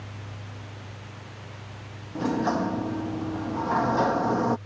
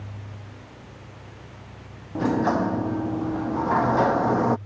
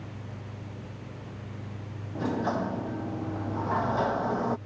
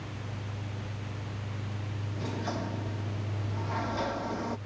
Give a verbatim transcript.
(no speech)